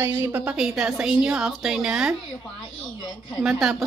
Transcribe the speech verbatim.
Ay, may papakita sa inyo after na matapos